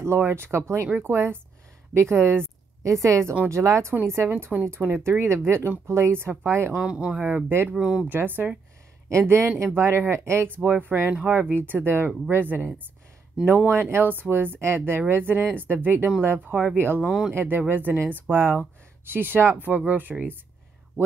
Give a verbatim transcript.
large complaint request, because it says on July twenty-seventh, twenty twenty-three, the victim placed her firearm on her bedroom dresser and then invited her ex-boyfriend Harvey to the residence. No one else was at the residence. The victim left Harvey alone at the residence while she shopped for groceries.